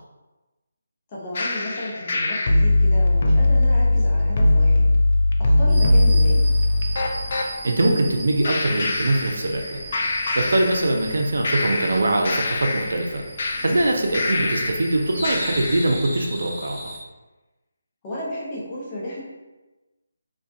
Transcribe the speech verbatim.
طب لو عندي مثلًا تطبيقات كتير كده ومش قادرة إن أنا أركّز على هدف واحد، أختار المكان إزاي؟ أنتِ ممكن تدمجي أكتر من اهتمام في نفس الرحلة، تختاري مثلًا مكان فيه أنشطة متنوعة وثقافات مختلفة، هتلاقي نفسِك أكيد بتستفيدي وبتطلعي بحاجة جديدة ما كنتيش متوقعاها. هو أنا باحب يكون في الرحلة